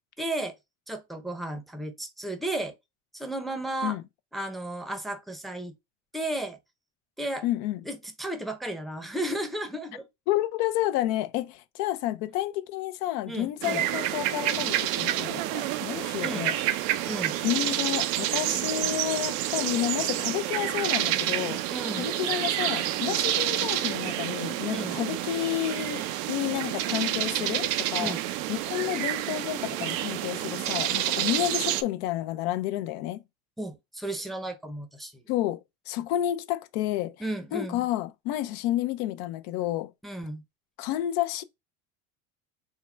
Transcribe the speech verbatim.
で、ちょっとご飯食べつつで、そのまま、うん。あの、浅草行って、で、うんうん。で、食べてばっかりだな。ほんとそうだね。え、じゃあさ、具体的にさ、うん。銀座の観光からまず聞きたいんだけど、どうしようね。うん。銀座、私はやっぱり、まあ、まず歌舞伎はそうなんだけど、うん。歌舞伎がさ、東銀座駅の中に、なんか歌舞伎になんか関係するとか、うん。日本の伝統文化とかに関係するさ、なんかお土産ショップみたいなのが並んでるんだよね。お、それ知らないかも、私。そう、そこに行きたくて、うん、なんうん。か、前写真で見てみたんだけど、うん。かんざし